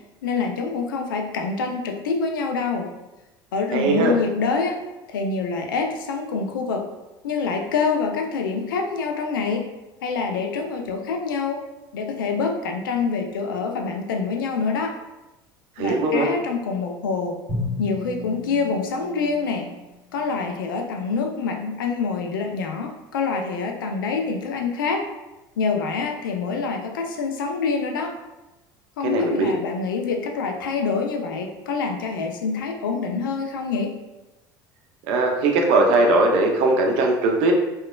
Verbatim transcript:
nên là chúng cũng không phải cạnh tranh trực tiếp với nhau đâu. Ở rừng nhiệt đới thì nhiều loài ếch sống cùng khu vực nhưng lại kêu vào các thời điểm khác nhau trong ngày hay là để trứng ở chỗ khác nhau để có thể bớt cạnh tranh về chỗ ở và bạn tình với nhau nữa đó. Và cá trong cùng một hồ nhiều khi cũng chia vùng sống riêng nè. Có loài thì ở tầng nước mặt ăn mồi lên nhỏ, có loài thì ở tầng đáy tìm thức ăn khác. Nhờ vậy thì mỗi loài có cách sinh sống riêng nữa đó. Không biết là bạn nghĩ việc các loài thay đổi như vậy có làm cho hệ sinh thái ổn định hơn không nhỉ? À, khi các loài thay đổi để không cạnh tranh trực tiếp